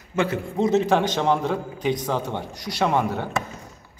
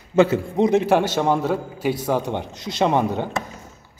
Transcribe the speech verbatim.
Bakın burada bir tane şamandıra teçhizatı var. Şu şamandıra